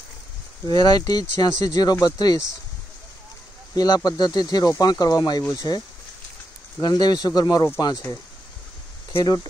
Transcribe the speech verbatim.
Variety છ્યાસી zero બત્રીસ પીલા પદ્ધતિથી રોપાણ કરવામાં આવ્યું છે. ગણદેવી સુગરમાં રોપાણ છે. ખેડૂત